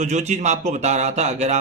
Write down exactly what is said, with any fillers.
तो जो चीज मैं आपको बता रहा था, अगर आप